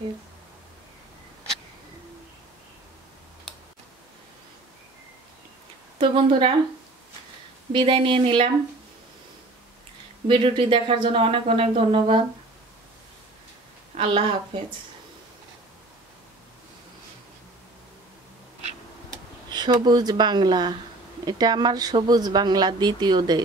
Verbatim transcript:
Yes. তো বন্ধুরা বিদায় নিয়ে নিলাম। ভিডিওটি দেখার জন্য অনেক অনেক ধন্যবাদ। আল্লাহ হাফেজ। সবুজ বাংলা, এটা আমার সবুজ বাংলা দ্বিতীয় দেশ।